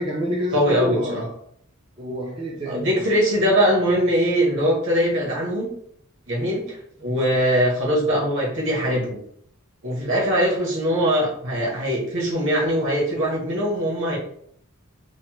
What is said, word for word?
جنبنا كذا قوي قوي و بصراحة. واحكِ لي آه، التاني. Dick Tracy ده بقى المهم إيه، اللي هو ابتدى يبعد عنهم. جميل، وخلاص بقى هو هيبتدي يحاربهم، وفي الآخر هيخلص إن هو هي- هيقفشهم يعني، وهيقتل واحد منهم وهم